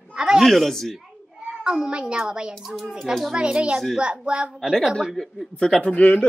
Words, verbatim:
Niyo lazi. Amumanyi nawe abayazuze. Kati obalero ya gwa gwa. Aleka feka tugende.